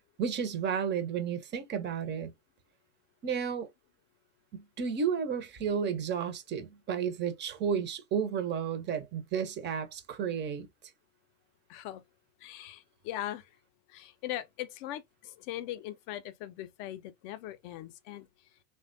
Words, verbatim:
which is valid when you think about it. Now, do you ever feel exhausted by the choice overload that these apps create? Oh, yeah. You know, it's like standing in front of a buffet that never ends. And